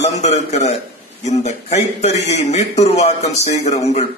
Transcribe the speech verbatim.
இழந்திருக்கிற இந்த கைத்தறியை மீட்டுருவாக்கம் செய்கிற உங்கள்